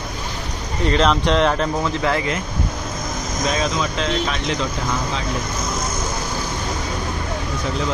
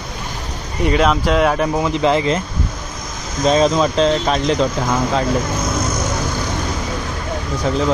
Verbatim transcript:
इकडे आमच्या या टेम्पोमध्ये बॅग आहे. बॅग अजून वाटतं काढलेत वाटतं. हां काढलेत सगळे.